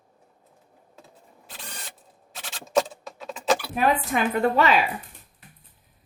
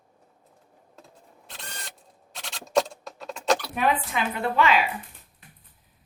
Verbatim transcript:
Now it's time for the wire.